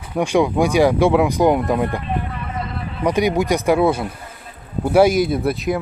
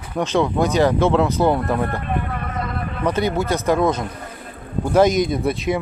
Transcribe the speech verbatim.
Ну что, мы тебя добрым словом там это. Смотри, будь осторожен. Куда едет, зачем?